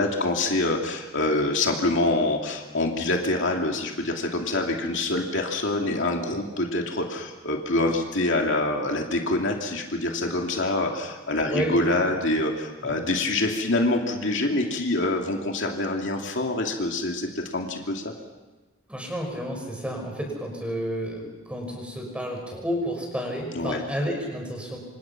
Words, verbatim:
Quand c'est euh, euh, simplement en, en bilatéral, si je peux dire ça comme ça, avec une seule personne et un groupe peut-être euh, peut inviter à la, à la déconnade, si je peux dire ça comme ça, à la rigolade et euh, à des sujets finalement plus légers mais qui euh, vont conserver un lien fort. Est-ce que c'est c'est peut-être un petit peu ça? Franchement, vraiment, c'est ça. En fait, quand, euh, quand on se parle trop pour se parler, enfin, Ouais. avec l'intention